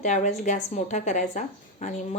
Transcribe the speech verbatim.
त्यावेळेस गॅस मोठा करायचा आणि मग